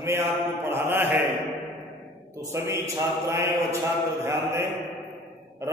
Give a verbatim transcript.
हमें आपको पढ़ाना है, तो सभी छात्राएं व छात्र ध्यान दें।